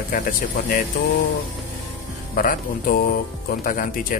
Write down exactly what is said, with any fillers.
Cat receivernya itu berat untuk gonta-ganti C